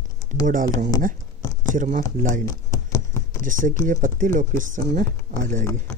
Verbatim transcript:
वो डाल रहा हूँ मैं चिरमा लाइन, जिससे कि ये पत्ती लोकेशन में आ जाएगी।